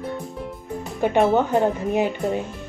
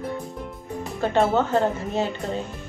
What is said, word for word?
कटा हुआ हरा धनिया ऐड करें।